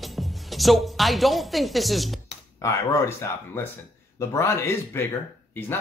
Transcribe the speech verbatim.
So I don't think this is... All right, we're already stopping. Listen, LeBron is bigger. He's not